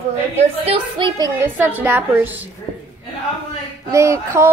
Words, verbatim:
They're still sleeping. They're such nappers. They call